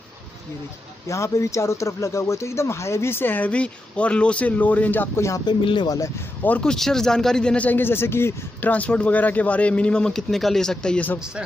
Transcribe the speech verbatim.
ये देखिए यहाँ पे भी चारों तरफ लगा हुआ है, तो एकदम हैवी से हैवी और लो से लो रेंज आपको यहाँ पे मिलने वाला है। और कुछ सर जानकारी देना चाहेंगे जैसे कि ट्रांसपोर्ट वगैरह के बारे में, मिनिमम कितने का ले सकता है ये सब? सर